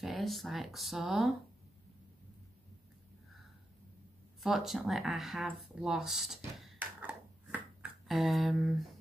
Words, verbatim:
face like so. Fortunately, I have lost um,